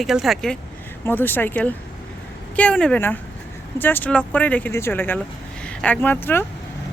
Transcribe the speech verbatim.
Cycle থাকে, মধুর cycle, কেউ নেবে না, জাস্ট লক করে রেখে দিয়ে চলে গেল। একমাত্র